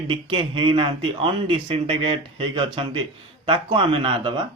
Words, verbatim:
decay हेई नांती अनडिसइंटेग्रेट हेई अछंती ताको आमे ना दबा